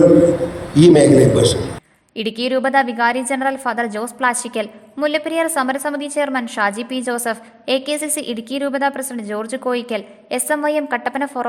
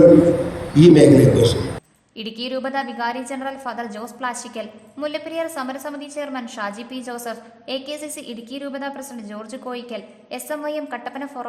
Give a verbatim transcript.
ഈ മേഖലയിൽ. ഇടുക്കി രൂപത വികാരി ജനറൽ ഫാദർ ജോസ് പ്ലാച്ചിക്കൽ, മുല്ലപ്പെരിയാർ സമരസമിതി chairman Shaji P Joseph, A K C C Idukki രൂപത president George Koyikkal, S M Y M Kattappana forum